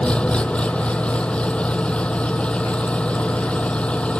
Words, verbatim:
(no speech)